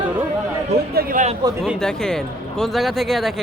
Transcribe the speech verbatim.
ধূপ দেখেন কোন জায়গা থেকে দেখেন